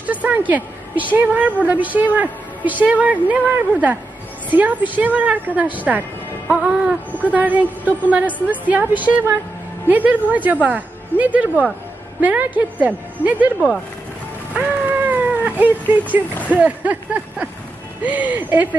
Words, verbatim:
Sanki bir şey var burada, bir şey var, bir şey var. Ne var burada? Siyah bir şey var arkadaşlar. Aa, bu kadar renkli topun arasında siyah bir şey var. Nedir bu acaba? Nedir bu? Merak ettim. Nedir bu? Aa, Efe çıktı. Efe